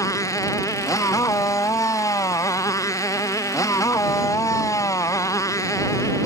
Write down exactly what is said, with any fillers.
(no speech)